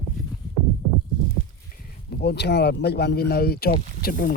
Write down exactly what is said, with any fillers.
บนชาลไม่บานวินัยจบจุด